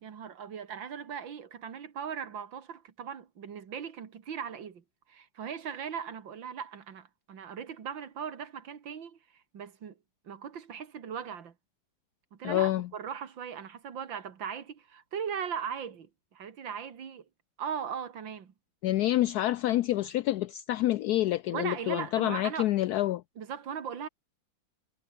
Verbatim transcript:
يا نهار ابيض، انا عايزه اقول لك بقى ايه، كانت عامله لي باور اربعتاشر، كان طبعا بالنسبه لي كان كتير على ايدي. فهي شغاله، انا بقول لها لا، انا انا انا اوريدي بعمل الباور ده في مكان تاني، بس م- ما كنتش بحس بالوجع ده. قلت لها لا، طب اه. بالراحه شويه، انا حاسه بوجع، طب ده عادي؟ قلت لي لا لا لا عادي يا حبيبتي، ده عادي. اه اه تمام. لان هي مش عارفه انتي بشرتك بتستحمل ايه، لكن وانا اللي قايله بتبقى لها طب متابعه ما معاكي انا من الاول. بالظبط، وانا بقول لها